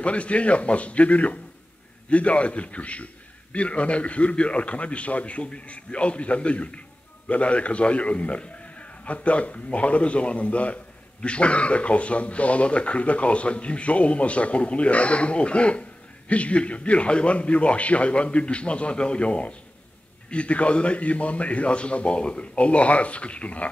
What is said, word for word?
Yapar isteyen yapmaz. Cebir yok. Yedi ayetel kürsü. Bir öne üfür, bir arkana, bir sağ, bir sol, bir üst, bir alt, bir tane de yut. Belaya kazayı önler. Hatta muharebe zamanında düşman elinde kalsan, dağlarda, kırda kalsan, kimse olmasa korkulu yerlerde bunu oku. Hiçbir bir hayvan, bir vahşi hayvan, bir düşman sana fenalık yapamaz. İtikadına, imanına, ihlasına bağlıdır. Allah'a sıkı tutun ha.